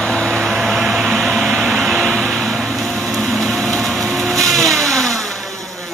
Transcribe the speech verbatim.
(no speech)